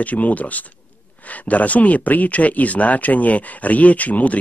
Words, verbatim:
mudrost. Da razumije priče i značenje riječi mudrih